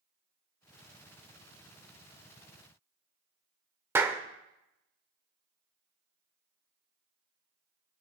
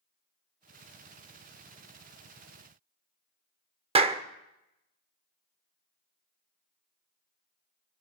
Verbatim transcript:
(no speech)